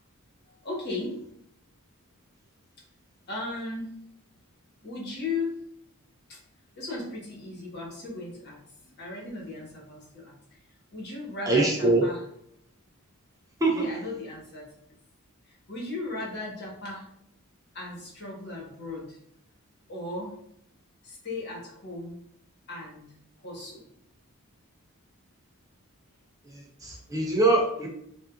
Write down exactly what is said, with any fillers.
Okay. Um, would you? This one's pretty easy, but I'm still going to ask. I already know the answer, but I'll still ask. Would you Are you rather sure? japa? Yeah, I know the answer to this. Would you rather japa and struggle abroad, or stay at home and hustle? It's, it's not.